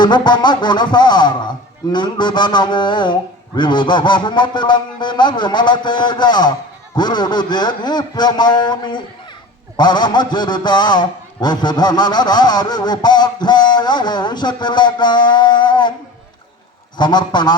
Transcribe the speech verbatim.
అనుపమ గుణసార నిండుదనము వివిధ బహుమతులందిన విమల తేజ కురుడు దేదీప్యమౌని పరమ చరిత వసుధ నరారి ఉపాధ్యాయ వంశతిలక సమర్పణ.